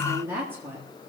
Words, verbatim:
And that's what